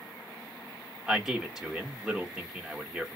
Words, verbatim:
I gave it to him, little thinking I would hear from